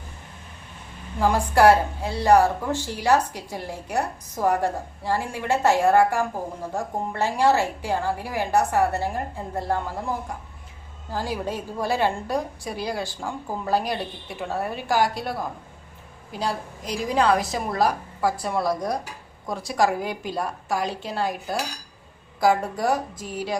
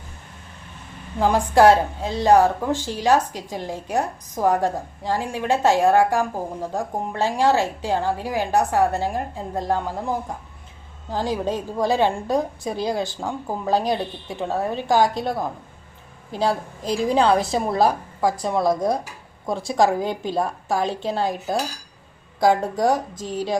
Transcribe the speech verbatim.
നമസ്കാരം, എല്ലാവർക്കും ഷീലാസ് കിച്ചണിലേക്ക് സ്വാഗതം. ഞാൻ ഇന്നിവിടെ തയ്യാറാക്കാൻ പോകുന്നത് കുമ്പളങ്ങ റൈത്തയാണ്. അതിന് വേണ്ട സാധനങ്ങൾ എന്തെല്ലാമെന്ന് നോക്കാം. ഞാനിവിടെ ഇതുപോലെ രണ്ട് ചെറിയ കഷ്ണം കുമ്പളങ്ങ എടുത്തിട്ടുണ്ട്, അതായത് ഒരു കാ കിലോ കാണും. പിന്നെ എരിവിന് ആവശ്യമുള്ള പച്ചമുളക്, കുറച്ച് കറിവേപ്പില, താളിക്കാനായിട്ട് കടുക്, ജീരകം,